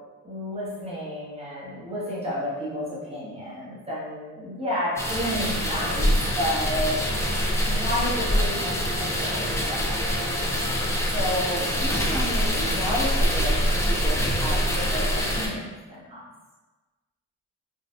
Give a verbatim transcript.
listening and listening to other people's opinions and yeah, being nice, but not really doing so each company is largely people who have different opinions than us.